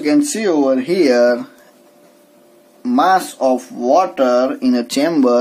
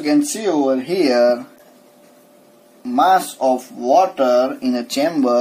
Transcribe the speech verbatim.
You can see over here mass of water in a chamber